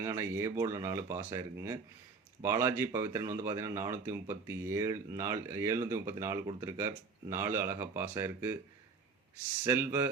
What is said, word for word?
ஆனால் ஏ போர்டில் நாலு பாஸ் ஆகிருக்குங்க. பாலாஜி பவித்ரன் வந்து பார்த்திங்கன்னா நானூற்றி முப்பத்தி ஏழு நாலு எழுநூற்றி முப்பத்தி நாலு கொடுத்துருக்கார், நாலு அழகாக பாஸ் ஆகிருக்கு. செல்வ